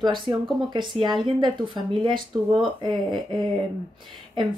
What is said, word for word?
situación como que si alguien de tu familia estuvo eh, eh, en,